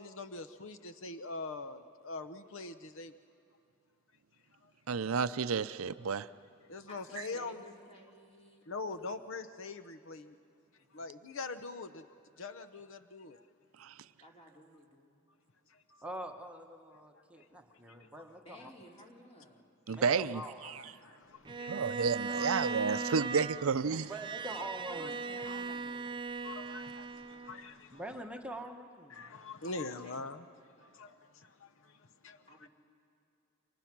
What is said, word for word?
It's gonna be a switch that say uh uh replay is disabled. I did not see that shit, boy. That's what I'm saying. No, don't press save replay. Like you gotta do it. The, the y'all gotta do it. Gotta do it. I gotta do it. Uh, uh, uh, kid, not Karen, bro. Let's go. Babe. Oh hell no, y'all gonna took that for me. Bro, make your own room. Bradley, make your own room. Yeah, man.